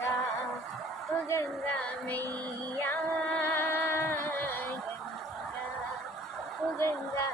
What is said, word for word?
ओ गंगा मैया, गंगा, ओ गंगा।